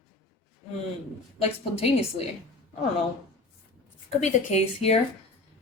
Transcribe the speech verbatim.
mm, like spontaneously. I don't know. Could be the case here.